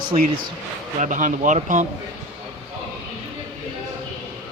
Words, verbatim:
This lead is right behind the water pump.